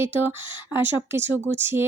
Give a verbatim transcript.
এই তো সব কিছু গুছিয়ে